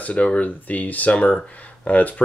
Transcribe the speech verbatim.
Over the summer, uh, it's pretty